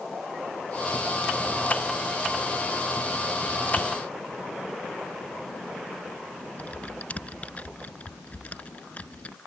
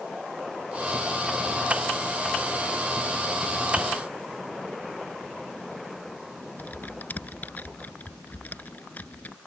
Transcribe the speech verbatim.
(no speech)